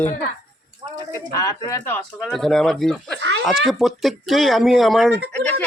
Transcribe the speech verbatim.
এখানে আমাদের আজকে প্রত্যেককেই আমি আমার